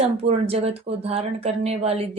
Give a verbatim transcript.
संपूर्ण जगत को धारण करने वाली